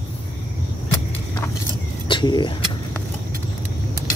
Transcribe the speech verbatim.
T